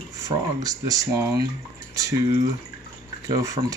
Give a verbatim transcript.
frogs this long to go from